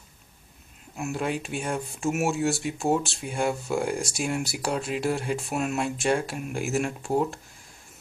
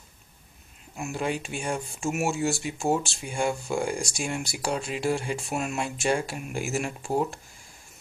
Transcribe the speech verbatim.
On the right we have two more U S B ports. We have uh, S T M M C card reader, headphone and mic jack, and the Ethernet port.